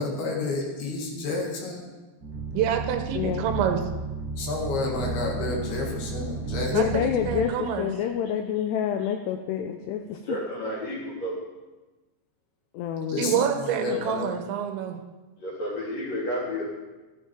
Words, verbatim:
Like the East Jackson? Yeah, I think she in Commerce. Somewhere like out there, Jefferson, Jackson. I think in Jefferson, that's where they do hair and makeup at in Jefferson. Jefferson like Eagle though. No. He was saying in Commerce, I don't know. Just over the Eagle, it got to be a